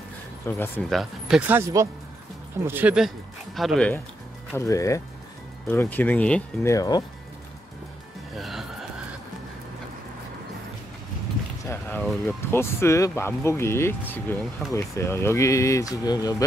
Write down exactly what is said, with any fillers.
것 같습니다. 백사십 원? 한번 최대? 하루에 하루에 이런 기능이 있네요. 자, 우리가 포스 만보기 지금 하고 있어요. 여기 지금